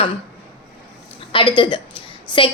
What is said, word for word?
அடுத்தது